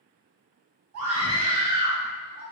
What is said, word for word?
(no speech)